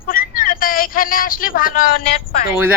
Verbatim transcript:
এখানে আসলে ভালো নেট পায়।